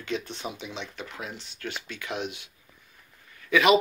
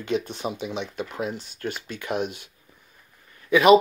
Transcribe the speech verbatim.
get to something like The Prince, just because it helps